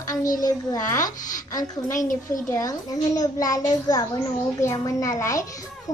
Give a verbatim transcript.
आंनि लोगोआ आंखौ नायनो फैदों नों होनोब्ला लोगोआबो न'आव गैयामोन नालाय